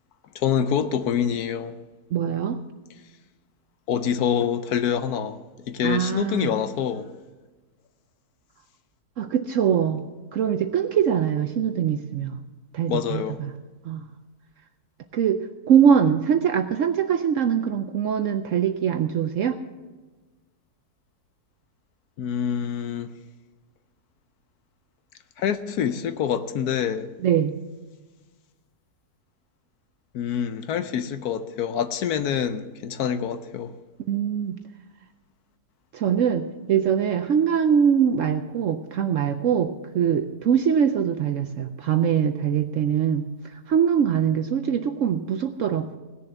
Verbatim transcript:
저는 그것도 고민이에요. 뭐요? 어디서 달려야 하나. 이게 신호등이 아, 많아서, 아, 그쵸. 그럼 이제 끊기잖아요. 신호등이 있으면. 달리기 맞아요. 하다가. 아, 그 공원, 산책, 아까 산책하신다는 그런 공원은 달리기 안 좋으세요? 음, 할 수 있을 것 같은데, 네. 음, 할 수 있을 것 같아요. 아침에는 괜찮을 것 같아요. 음, 저는 예전에 한강 말고, 강 말고, 그 도심에서도 달렸어요. 밤에 달릴 때는 한강 가는 게 솔직히 조금 무섭더라고요.